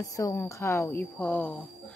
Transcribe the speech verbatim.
ส่งข่าวอีพอ